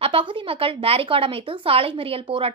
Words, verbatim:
அப்பகுதி மக்கள் பேரிகார்டு அமைத்து சாலை மறியல் போராட்டம்